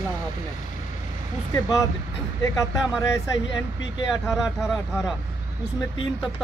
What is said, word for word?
आपने उसके बाद एक आता है हमारा ऐसा ही एन पी के अठारह अठारह अठारह, उसमें तीन तत्व